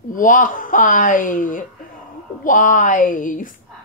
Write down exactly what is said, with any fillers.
Why? Why?